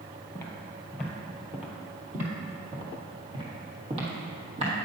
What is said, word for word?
(no speech)